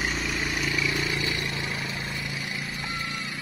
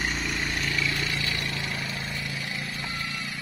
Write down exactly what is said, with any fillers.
(no speech)